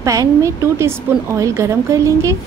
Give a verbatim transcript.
Pan में two teaspoon oil गरम कर लेंगे।